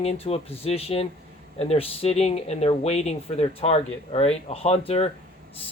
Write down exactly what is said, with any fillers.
into a position and they're sitting and they're waiting for their target. All right, a hunter